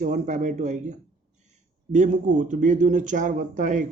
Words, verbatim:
Seven pi by two આવી ગયા. બે મૂકું તો બે દૂને ચાર વત્તા એક